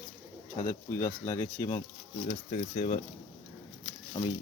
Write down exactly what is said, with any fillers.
ছাদের পুঁই গাছ লাগিয়েছি এবং পুঁই গাছ থেকে এবার আমি